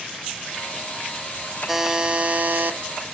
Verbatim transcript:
(no speech)